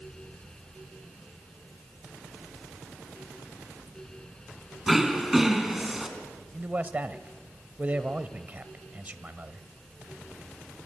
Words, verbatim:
In the west attic, where they have always been kept, answered my mother.